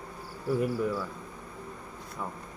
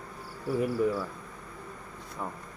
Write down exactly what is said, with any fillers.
คือเห็นเบอร์ว่ะเอา